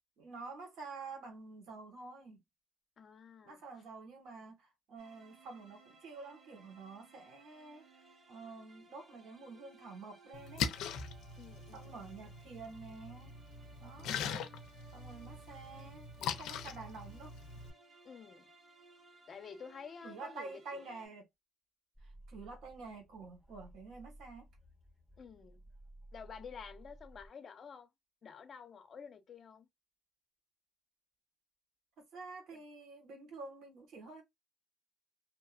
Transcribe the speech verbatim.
Nó mát-xa bằng dầu thôi. À. Mát-xa bằng dầu nhưng mà, ờ, phòng của nó cũng chill lắm, kiểu, nó sẽ, ờ, đốt mấy cái mùi hương thảo mộc lên ấy. Ừm, ừm. Xong mở nhạc thiền nè, đó, xong rồi mát-xa, không mát-xa đá nóng đâu. Ừm. Tại vì tui thấy Chủ á, yếu có là nhiều tay dịch tay vụ nghề chủ yếu là tay nghề của của cái người mát-xa ấy. Ừm. Rồi bà đi làm đó xong bà thấy đỡ hông? Đỡ đau mỏi đồ này kia hông? Thật ra thì bình thường mình cũng chỉ hơi